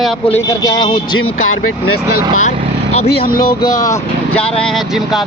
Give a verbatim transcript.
आपको लेकर के आया हूँ जिम कॉर्बेट नेशनल पार्क। अभी हम लोग जा रहे हैं जिम कॉर्बेट